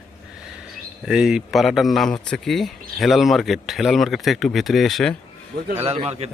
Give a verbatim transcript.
এই পাড়াটার নাম হচ্ছে কি হেলাল মার্কেট। হেলাল মার্কেট থেকে একটু ভিতরে এসে হেলাল মার্কেট